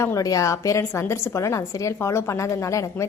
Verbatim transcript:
அவங்களுடைய அப்பியரன்ஸ் வந்துருச்சு போல. நான் சீரியல் ஃபாலோ பண்ணாததுனால எனக்குமே